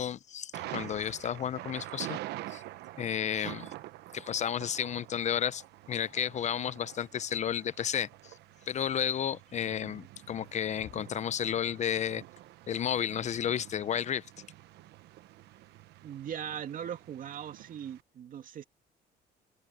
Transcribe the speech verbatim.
cuando yo estaba jugando con mi esposa, eh, que pasábamos así un montón de horas. Mira que jugábamos bastante ese LOL de P C, pero luego eh, como que encontramos el LOL de el móvil, no sé si lo viste, Wild Rift. Ya no lo he jugado, sí, no sé.